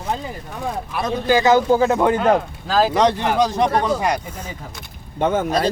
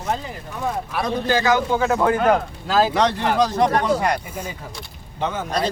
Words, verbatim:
আরো দু টাকাও পকেটে ভরি দাও না না জিনিস সব দোকান স্যার বাবা